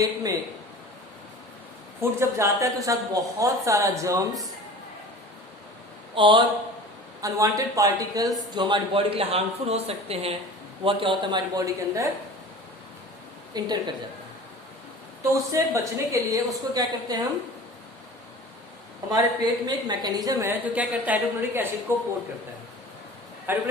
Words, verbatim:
पेट में फूड जब जाता है तो शायद बहुत सारा जर्म्स और अनवांटेड पार्टिकल्स जो हमारी बॉडी के लिए हार्मफुल हो सकते हैं वह क्या होता है हमारी बॉडी के अंदर इंटर कर जाता है। तो उससे बचने के लिए उसको क्या करते हैं हम, हमारे पेट में एक मैकेनिज्म है जो क्या करता है हाइड्रोक्लोरिक एसिड को पोर करता है।